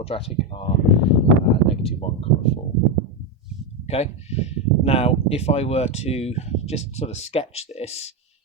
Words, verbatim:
quadratic are uh, negative one comma four. Okay, now if I were to just sort of sketch this,